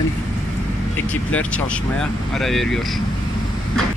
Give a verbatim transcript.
Ekipler çalışmaya ara veriyor.